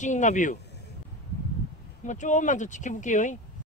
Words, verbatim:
잉나 뷰. 한번 조금만 더 지켜볼게요.